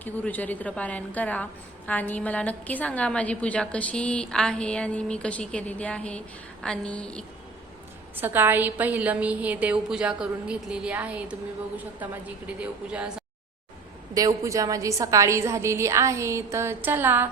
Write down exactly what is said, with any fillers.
की गुरुचरित्र पारायण करा आणि मला नक्की सांगा माझी पूजा कशी आहे आणि मी कशी केलेली आहे। आणि सकाळी पहिलं मी हे देवपूजा करून घेतलेली आहे। तुम्ही बघू शकता माझी इकडे देवपूजा देवपूजा माझी सकाळी झालेली आहे। तर चला